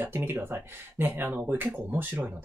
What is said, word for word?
やってみてください。ね、あの、これ結構面白いので。